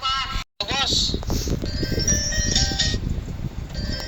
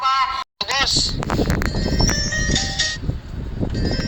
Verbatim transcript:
pa. Boss.